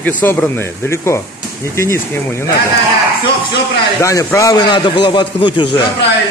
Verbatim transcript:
Собранные, далеко. Не тянись к нему, не надо. Да, да, да. Все, все правильно. Даня, правый надо было воткнуть уже. Все правильно.